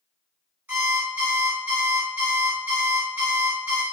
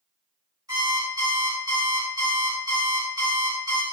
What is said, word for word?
(no speech)